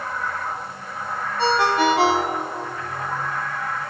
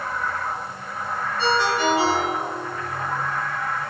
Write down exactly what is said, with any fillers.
(no speech)